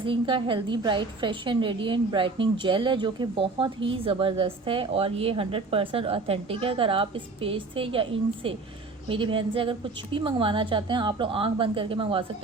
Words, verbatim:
इनका healthy bright fresh and radiant brightening jail है जो कि बहुत ही ज़बरदस्त है और ये हंड्रेड परसेंट ऑथेंटिक है। अगर आप इस पेज से या इनसे, मेरी बहन से, अगर कुछ भी मंगवाना चाहते हैं आप लोग आंख बंद करके मंगवा सकते हैं।